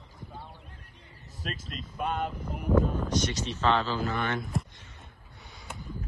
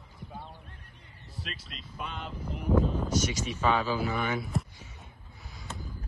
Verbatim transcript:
sixty-five oh nine. sixty-five oh nine.